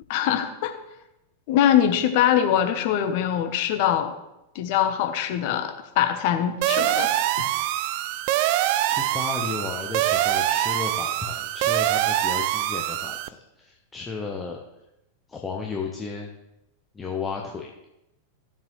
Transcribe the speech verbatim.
那你去巴黎玩的时候有没有吃到比较好吃的法餐什么的？去巴黎玩的时候吃了法餐，吃了他们比较经典的法餐，吃了黄油煎牛蛙腿，